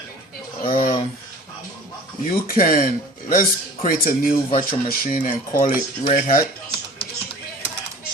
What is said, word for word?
um, you can, let's create a new virtual machine and call it Red Hat.